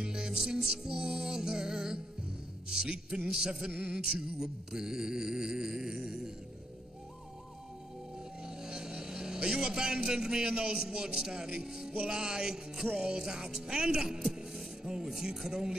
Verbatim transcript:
lives in squalor, sleeping seven to a bed. You abandoned me in those woods, Daddy. Well, I crawled out and up. Oh, if you could only